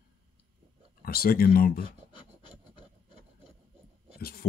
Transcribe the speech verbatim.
Our second number is four.